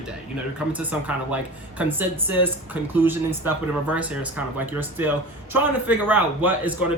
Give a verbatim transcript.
day. You know, you're coming to some kind of like consensus, conclusion and stuff, but in reverse here, it's kind of like you're still trying to figure out what is going to